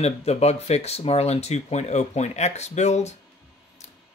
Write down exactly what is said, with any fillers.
The bug fix Marlin two point oh point X build.